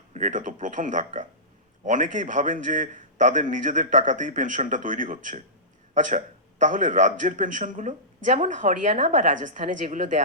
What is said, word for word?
এটা তো প্রথম ধাক্কা। অনেকেই ভাবেন যে তাদের নিজেদের টাকাতেই পেনশনটা তৈরি হচ্ছে। আচ্ছা, তাহলে রাজ্যের পেনশনগুলো? যেমন হরিয়ানা বা রাজস্থানে যেগুলো দেয়া